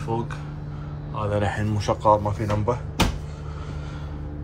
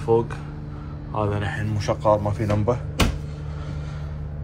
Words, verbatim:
فوق. هذا الحين مشغل ما في نمبر.